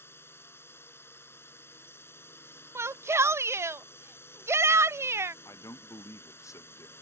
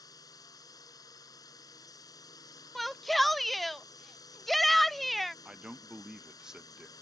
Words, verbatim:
We'll kill you! Get out here! I don't believe it, said Dick.